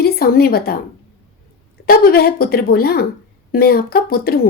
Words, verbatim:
मेरे सामने बता। तब वह पुत्र बोला, मैं आपका पुत्र हूं,